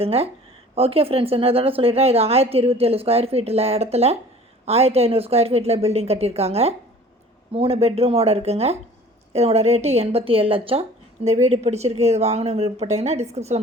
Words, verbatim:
Okay friends, என்னதோட சொல்லிடுறேன். இது ஆயிரத்தி இருபத்தி ஏழு ஸ்கொயர் ஃபீட்டில் இடத்துல ஆயிரத்தி ஐநூறு ஸ்கொயர் ஃபீட்டில் பில்டிங் கட்டியிருக்காங்க. மூணு பெட்ரூமோடு இருக்குங்க. இதோட ரேட்டு எண்பத்தி ஏழு லட்சம். இந்த வீடு பிடிச்சிருக்கு, இது வாங்கணும் விருப்பப்பட்டீங்கன்னா டிஸ்கிரிப்ஷனில்